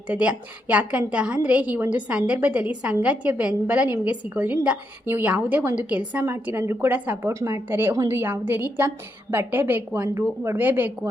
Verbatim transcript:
ಯಾಕಂತ ಅಂದರೆ ಈ ಒಂದು ಸಂದರ್ಭದಲ್ಲಿ ಸಂಗಾತಿಯ ಬೆಂಬಲ ನಿಮಗೆ ಸಿಗೋದ್ರಿಂದ ನೀವು ಯಾವುದೇ ಒಂದು ಕೆಲಸ ಮಾಡ್ತೀರಂದ್ರೂ ಕೂಡ ಸಪೋರ್ಟ್ ಮಾಡ್ತಾರೆ. ಒಂದು ಯಾವುದೇ ರೀತಿಯ ಬಟ್ಟೆ ಬೇಕು ಅಂದರೂ, ಒಡವೆ ಬೇಕು